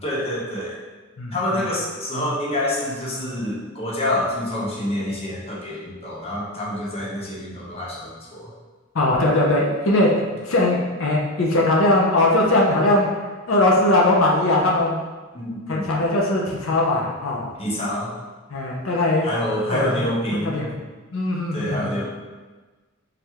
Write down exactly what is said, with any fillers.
对对对，他们那个时时候应该是就是国家有注重训练一些特别运动，然后他们就在那些运动都还算不错。哦，对对对，因为像哎以前好像哦就这样，好像俄罗斯啊、罗马尼亚他们很强的就是体操嘛，哦，体操，哎大概还有还有溜冰，嗯嗯，对，还有溜。